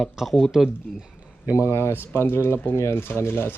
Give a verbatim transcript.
kakutod. Yung mga spandrel na pong yan sa kanila.